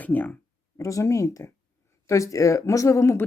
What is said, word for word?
брехня. Розумієте? Тобто, можливо, ми будемо